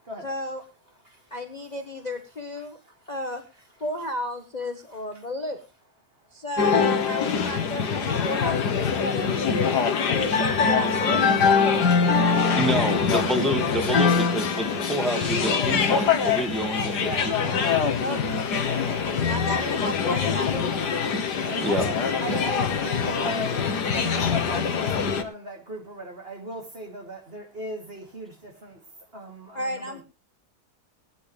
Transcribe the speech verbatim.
Go ahead. So I needed either two uh, full houses or a balloon. So I was No, the balloon, the balloon, because the full house is a big one. The video only gets two. Yeah. That group or whatever. I will say though that there is a huge difference. Um, All right, I'm.